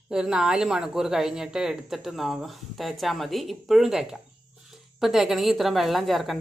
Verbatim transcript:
ഒരു നാല് മണിക്കൂർ കഴിഞ്ഞിട്ട് എടുത്തിട്ട് നോക്കാം തേച്ചാൽ മതി. ഇപ്പോഴും തേക്കാം. ഇപ്പം തേക്കണമെങ്കിൽ ഇത്രയും വെള്ളം ചേർക്കണ്ട.